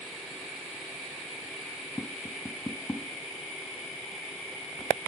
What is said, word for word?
(no speech)